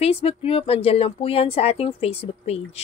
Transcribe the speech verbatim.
Facebook group, andyan lang po yan sa ating Facebook page.